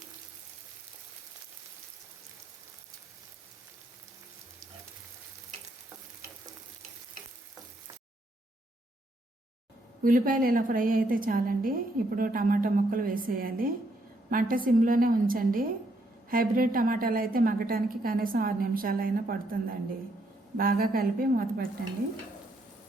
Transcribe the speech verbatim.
ఉల్లిపాయలు ఇలా ఫ్రై అయితే చాలండి. ఇప్పుడు టమాటా ముక్కలు వేసేయాలి. మంట సిమ్లోనే ఉంచండి. హైబ్రిడ్ టమాటాలు అయితే మగ్గటానికి కనీసం ఆరు నిమిషాలైనా పడుతుందండి. బాగా కలిపి మూత పెట్టండి.